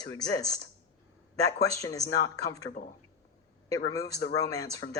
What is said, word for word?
to exist? That question is not comfortable. It removes the romance from